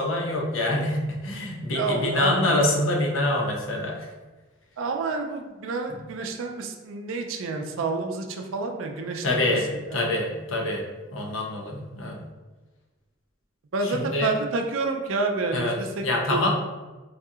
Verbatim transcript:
falan yok yani. Bir, Ya bir binanın abi, arasında bina o mesela. ama yani bu binanın güneşlenmesi ne için, yani sağlığımız için falan mı? Güneşlenmesin Tabii yani. tabii tabii ondan dolayı. Evet. Ben zaten perde Şimdi takıyorum ki abi, yani evet yüzde ya seksen tamam